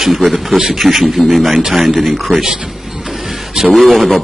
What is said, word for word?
where the persecution can be maintained and increased. So we all have